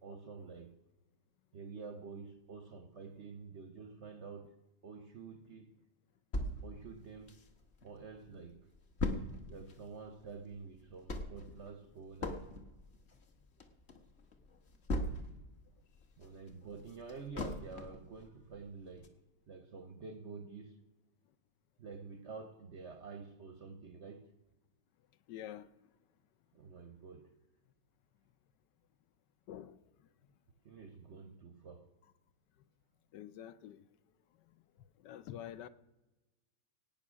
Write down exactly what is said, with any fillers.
or some like area boys or some fighting, they'll just find out or shoot it or shoot them, or else like like someone stabbing with some cutlass or like, or like but in your area they are going to find like like some dead bodies like without their eyes or something, right? Yeah. Oh my god, thing is gone too far. Exactly. That's why that